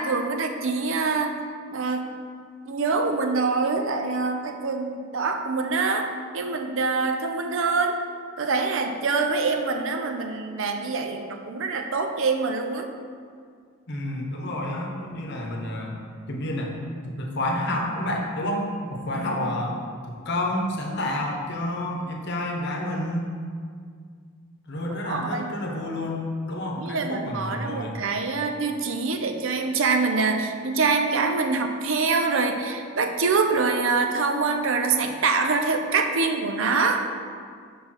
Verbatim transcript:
thường người ta chỉ, a, ờ, nhớ của mình rồi, với lại, ờ, tăng cường đầu óc của mình á, giúp mình, ờ, thông minh hơn. Tôi thấy là chơi với em mình á, mà mình làm như vậy nó cũng rất là tốt cho em mình luôn á. Ừ, đúng rồi á, giống như là mình ờ, giống như là một cái khóa học các bạn đúng không, một khóa học ờ, thủ công sáng tạo cho em trai em gái mình, rồi rất là thích Rồi. rất là vui luôn đúng không, một Nghĩ cái là mình thuốc mà mở mình ra một mới. cái, ơ, tiêu chí để cho em trai mình, à em trai em gái mình học theo, rồi bắt chước, rồi, ờ, thông minh, rồi nó sáng tạo theo theo cách riêng của nó.